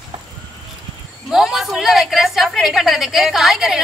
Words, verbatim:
மோமோஸ் உள்ள வைக்கிற stuff ready பண்றதுக்கு காய்கறி